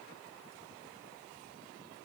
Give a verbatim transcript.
(no speech)